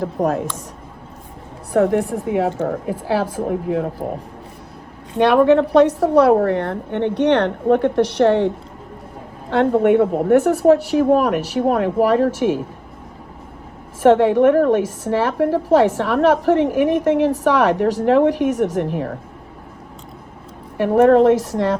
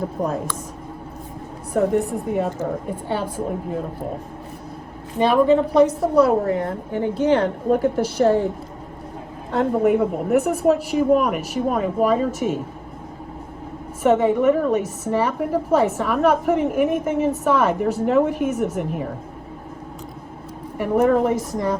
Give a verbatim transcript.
the place. So this is the upper. It's absolutely beautiful. Now we're going to place the lower in, and again, look at the shade. Unbelievable. This is what she wanted. She wanted whiter teeth. So they literally snap into place. Now I'm not putting anything inside. There's no adhesives in here. And literally snap